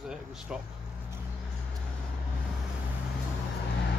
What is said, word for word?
it will stop.